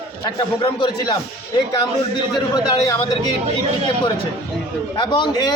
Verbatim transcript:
একটা প্রোগ্রাম করেছিলাম, এই কামরুল ব্রিজের উপর দাঁড়িয়ে আমাদেরকে নিক্ষেপ করেছে এবং